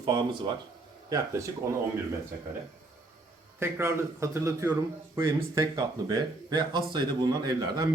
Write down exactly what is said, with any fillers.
mutfağımız var. Yaklaşık on on bir metrekare. Tekrar hatırlatıyorum, bu evimiz tek katlı bir ev ve az sayıda bulunan evlerden